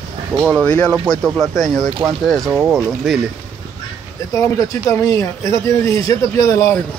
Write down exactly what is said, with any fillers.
Bobolo, dile a los puertoplateños de cuánto es eso, Bobolo, dile. Esta es la muchachita mía, esta tiene diecisiete pies de largo.